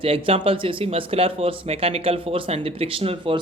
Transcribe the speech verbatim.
The examples you see: muscular force, mechanical force, and the frictional force.